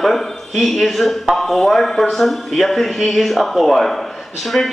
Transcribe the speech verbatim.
he is a covert person या फिर he is a covert student